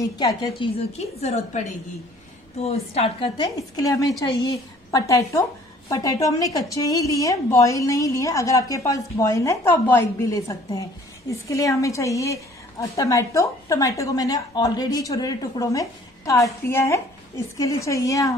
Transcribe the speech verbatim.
क्या क्या चीजों की जरूरत पड़ेगी। तो स्टार्ट करते हैं। इसके लिए हमें चाहिए पटेटो। पटेटो हमने कच्चे ही लिए, बॉईल नहीं लिए। अगर आपके पास बॉईल है तो आप बॉईल भी ले सकते हैं। इसके लिए हमें चाहिए टमाटो। टमाटो को मैंने ऑलरेडी छोटे छोटे टुकड़ों में काट लिया है। इसके लिए चाहिए